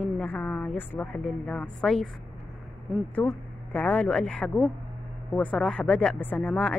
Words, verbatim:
إنها يصلح للصيف. انتوا تعالوا الحقوا. هو صراحة بدأ بس أنا ما